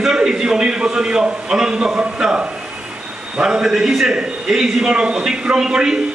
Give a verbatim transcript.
এই যে অনির্বচনীয় অনন্ত সত্তা ভারতে দেখিছে এই জীৱনক অতিক্ৰম কৰি